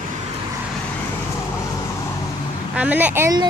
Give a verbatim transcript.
I'm gonna end the